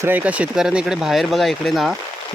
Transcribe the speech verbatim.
दुसऱ्या एका शेतकऱ्याने इकडे बाहेर बघा इकडे ना